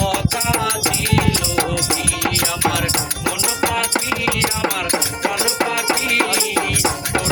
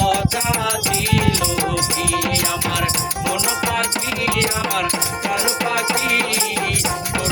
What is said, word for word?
কথা ছিল কি আমার মন পাখি আমার প্রাণ পাখি।